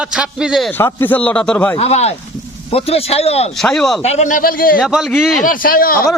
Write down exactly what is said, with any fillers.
সাত পিসের সাত পিসের লটা তোর ভাই। হ্যাঁ ভাই, প্রথমে শাহিওয়াল শাহিওয়াল, তারপর নেপাল গি নেপাল গি, আবার শাহিওয়াল, আবার